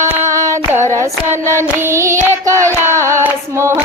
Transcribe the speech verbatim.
દર્શનની એક આસ મોહ